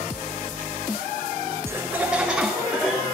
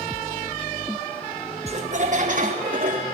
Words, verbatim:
(no speech)